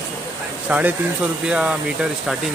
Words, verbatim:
साढ़े तीन सौ रुपया मीटर स्टार्टिंग